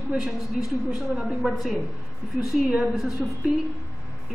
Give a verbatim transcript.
equations, these two equations are nothing but same. If you see here, this is fifty